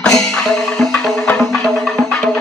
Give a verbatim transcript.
(no speech)